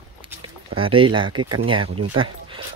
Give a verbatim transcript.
Và đây là cái căn nhà của chúng ta.